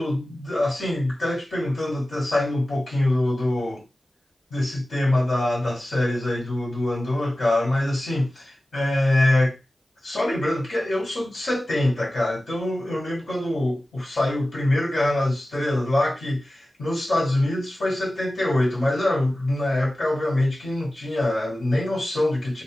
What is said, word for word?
Assim, até te perguntando, até saindo um pouquinho do, do- desse tema da, das séries aí do, do Andor, cara, mas assim, é, só lembrando, porque eu sou de setenta, cara, então eu lembro quando o- saiu o primeiro Guerra nas Estrelas lá, que nos Estados Unidos foi setenta e oito, mas ah, na época, obviamente, que não tinha nem noção do que